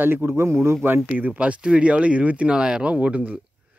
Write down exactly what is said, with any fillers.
தள்ளி கொடுக்க முழு குவான்டிட்டி. இது ஃபஸ்ட்டு வீடியோவில் இருபத்தி நாலாயிரரூவா ஓட்டுருந்தது.